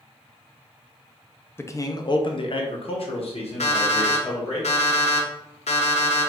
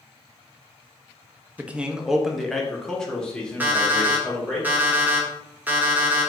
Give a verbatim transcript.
The king opened the agricultural season by a great celebration.